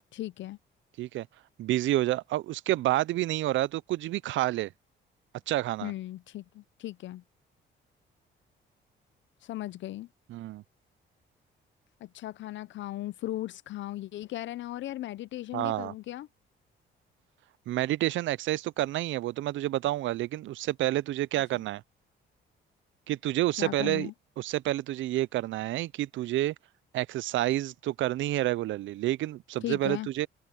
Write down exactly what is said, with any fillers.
ठीक है। ठीक है, बिजी हो जा। अब उसके बाद भी नहीं हो रहा है तो कुछ भी खा ले, अच्छा खाना। हम्म, ठीक है ठीक है, समझ गई। हम्म। अच्छा खाना खाऊं, फ्रूट्स खाऊं, यही कह रहे हैं ना? और यार मेडिटेशन भी हाँ, करूं क्या? मेडिटेशन एक्सरसाइज तो करना ही है, वो तो मैं तुझे बताऊंगा, लेकिन उससे पहले तुझे क्या अच्छा, करना है कि तुझे उससे क्या पहले, करना है? उससे पहले तुझे ये करना है कि तुझे एक्सरसाइज तो करनी है रेगुलरली, लेकिन सबसे ठीक पहले है। तुझे